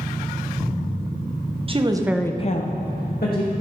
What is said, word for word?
She was very pale, but